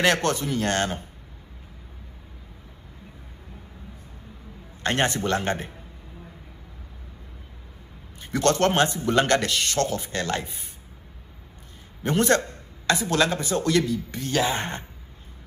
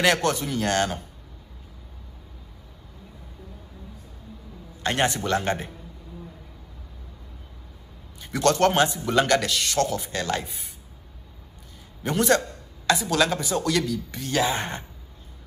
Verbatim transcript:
ne ko su nyaano anya si bulanga de because one must bulanga the shock of her life me hu say asi bulanga pese oye bibia